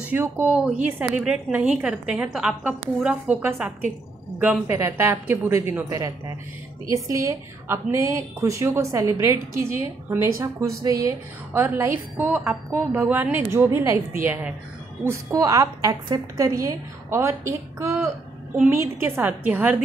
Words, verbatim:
खुशियों को ही सेलिब्रेट नहीं करते हैं तो आपका पूरा फोकस आपके गम पे रहता है, आपके बुरे दिनों पे रहता है। तो इसलिए अपने खुशियों को सेलिब्रेट कीजिए, हमेशा खुश रहिए और लाइफ को, आपको भगवान ने जो भी लाइफ दिया है उसको आप एक्सेप्ट करिए और एक उम्मीद के साथ कि हर